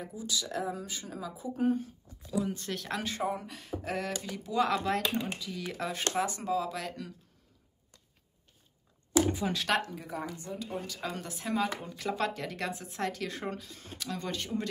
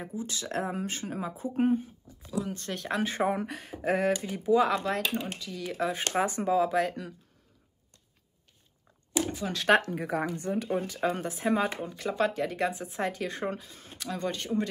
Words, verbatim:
gut ähm, schon immer gucken und sich anschauen, äh, wie die Bohrarbeiten und die äh, Straßenbauarbeiten vonstatten gegangen sind. Und ähm, das hämmert und klappert ja die ganze Zeit hier schon. Dann wollte ich unbedingt